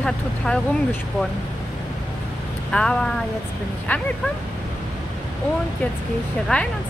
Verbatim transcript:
Hat total rumgesponnen. Aber jetzt bin ich angekommen und jetzt gehe ich hier rein und